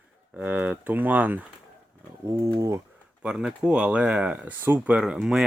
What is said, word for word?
туман у парнику, але супер мега